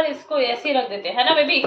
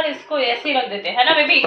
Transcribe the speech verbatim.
इसको ऐसे ही रख देते हैं, है ना बेबी।